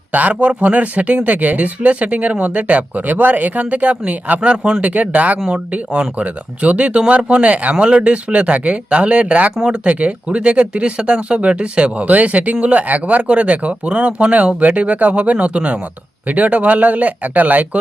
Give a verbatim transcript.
তারপর ফোনের সেটিং থেকে ডিসপ্লে সেটিং এর মধ্যে ট্যাপ করো। এবার এখান থেকে আপনি আপনার ফোনটিকে ডার্ক মোডটি অন করে দাও। যদি তোমার ফোনে অ্যামোলেড ডিসপ্লে থাকে তাহলে ডার্ক মোড থেকে কুড়ি থেকে তিরিশ শতাংশ ব্যাটারি সেভ হবে। তো এই সেটিং গুলো একবার করে দেখো, পুরোনো ফোনেও ব্যাটারি ব্যাকআপ হবে নতুনের মতো। ভিডিওটা ভালো লাগলে একটা লাইক করো।